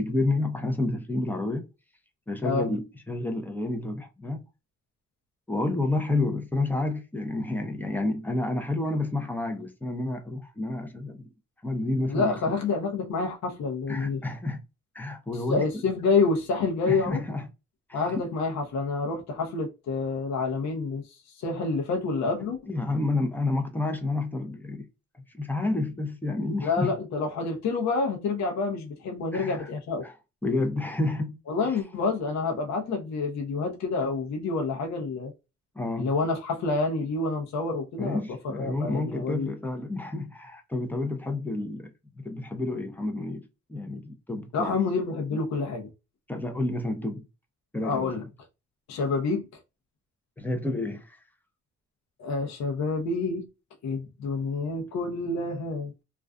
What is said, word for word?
يجبرني أو إحنا مثلًا مسافرين بالعربية، آه. فاشغّل يشغّل الأغاني اللي هو بيحبها، وأقول له والله حلوة بس أنا مش عارف يعني يعني يعني أنا أنا حلوة وأنا باسمعها معاك، بس أنا إن أنا أروح إن أنا أشغّل محمد منير لأ مثلًا خ عشان هاخد هاخدك معايا حفلة ال ال هو الص هو لسه الصيف جاي والساحل جاي أهو، هاخدك معايا حفلة. أنا رُحت حفلة العالمين الساحل اللي فات واللي قبله. يا عم أنا أنا ما اقتنعش إن أنا أحضر يعني مش مش عارف بس يعني لا، لأ، أنت لو حضرت له بقى هترجع بقى مش بتحبه، هترجع بتعشقه. بجد والله مش باهزر، أنا هابقى أبعت لك في فيديوهات كده أو فيديو والّا حاجة ل آه. اللي هو أنا في حفلة يعني ليه وأنا مصوّر وكده، هابقى ف ماشي هابقى يعني ممكن تفرق هاوريك. فعلًا طب طب أنت بتحب ال بت بتحب له إيه محمد منير؟ يعني الtop لأ، بتاعه. محمد منير باحب له كل حاجة. لأ، لأ قُل لي مثلًا top تلاتة هاقول مثلًا. لك، شبابيك. اللي هي بتقول إيه؟ آآ شبابيك الدنيا كلّها